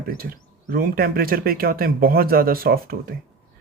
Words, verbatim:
temperature, room temperature पे क्या होते हैं, बहुत ज़्यादा सॉफ्ट होते हैं,